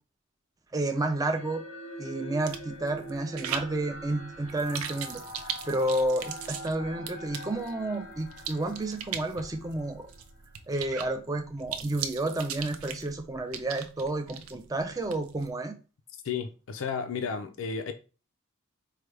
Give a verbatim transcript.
eh, más largo y me va a quitar, me va a desanimar de en, entrar en este mundo. Pero ha estado bien entretenido. ¿Y cómo? Y, y One Piece es como algo así como eh, a lo que es como Yu-Gi-Oh! También es parecido eso como una habilidad de todo y con puntaje o cómo es. Sí, o sea, mira, eh,